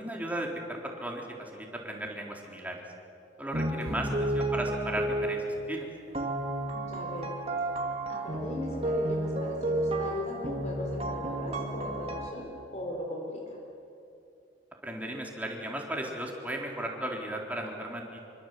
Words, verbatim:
Ayuda a detectar patrones y facilita aprender lenguas similares. Solo requiere más atención para separar diferencias sutiles. Ya veo. Ah, pero dime si las leyendas para ciegos ayudan con juegos de palabras como la traducción o lo complican. Aprender y mezclar idiomas parecidos puede mejorar tu habilidad para notar matices